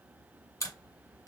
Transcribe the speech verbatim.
(no speech)